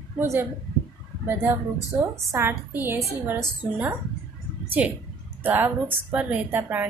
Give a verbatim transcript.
મુજબ બધા વૃક્ષો સાઠથી એંસી વર્ષ જૂના છે. તો આ વૃક્ષ પર રહેતા પ્રાણી